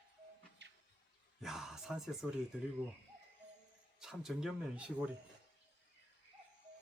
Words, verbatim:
야, 산새 소리 들리고 참 정겹네요, 이 시골이.